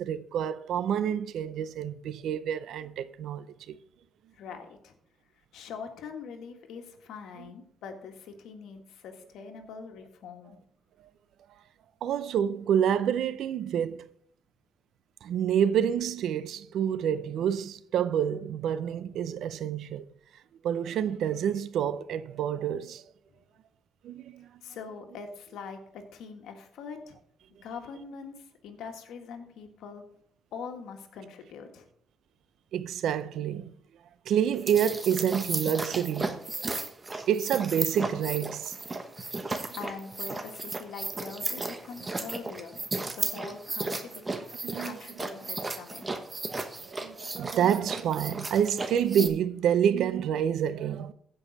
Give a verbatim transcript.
require permanent changes in behavior and technology. Right. Short term relief is fine, but the city needs sustainable reform. Also, collaborating with neighboring states to reduce stubble burning is essential. Pollution doesn't stop at borders. So it's like a team effort. Governments, industries, and people all must contribute. Exactly. Clean air isn't luxury, it's a basic right. And for a city like yours, it becomes earlier if the whole country contributes its side. That's why I still believe Delhi can rise again.